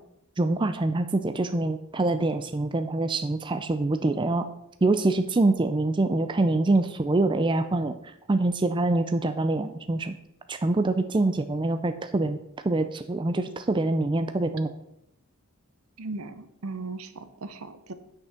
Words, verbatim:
融化成他自己，就说明他的脸型跟他的神采是无敌的。然后尤其是静姐宁静，你就看宁静所有的 A I 换脸，换成其他的女主角的脸什么什么，全部都是静姐的那个味儿特别特别足，然后就是特别的明艳，特别的美。嗯嗯，好的好的。